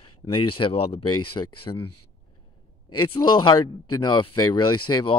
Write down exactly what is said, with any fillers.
and they just have all the basics, and it's a little hard to know if they really save all